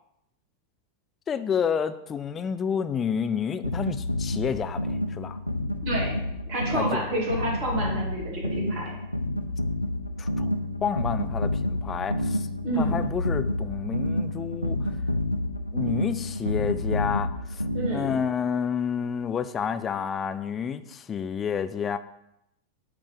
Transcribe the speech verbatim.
这个总明珠女女，她是企业家呗，是吧？对，他创办，可以说他创办他自己的这个品牌。创办他的品牌，他还不是董明珠女企业家。嗯，嗯我想一想啊，女企业家。